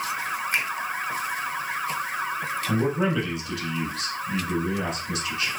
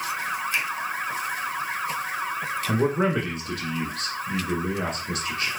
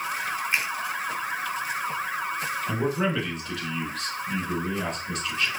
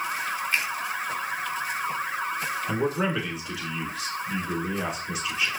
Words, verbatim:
And what remedies did you use? eagerly asked Mister Ch.